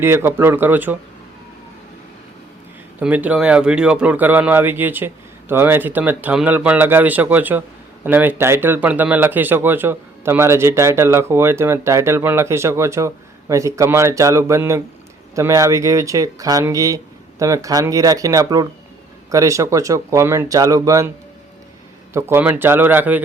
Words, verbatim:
Video એક upload કરો છો। તો મિત્રો હવે આ વિડીયો અપલોડ કરવાનો આવી ગયો છે। તો હવેથી તમે થંબનેલ પણ લગાવી શકો છો અને હવે ટાઇટલ પણ તમે લખી શકો છો। તમારે જે ટાઇટલ લખવું હોય તમે ટાઇટલ પણ લખી શકો છો। હવેથી કમાન્ડ ચાલુ બંધ તમે આવી ગયું છે। ખાનગી તમે ખાનગી રાખીને અપલોડ કરી શકો છો। કોમેન્ટ ચાલુ બંધ, તો કોમેન્ટ ચાલુ રાખવી